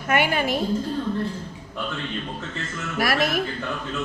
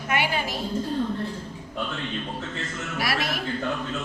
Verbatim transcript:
Hi Nani. Nani